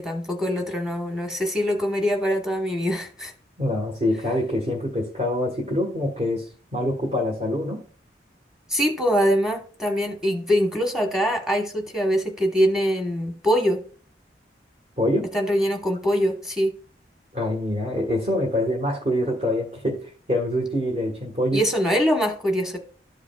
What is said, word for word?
tampoco el otro no, no sé si lo comería para toda mi vida. No, sí, claro, y que siempre el pescado así crudo como que es maluco para la salud, ¿no? Sí, pues además también, y- incluso acá hay sushi a veces que tienen pollo, Pollo. están rellenos con pollo, sí. Ay, mira, e- eso me parece más curioso todavía que, que a un sushi le echen pollo. Y eso no es lo más curioso.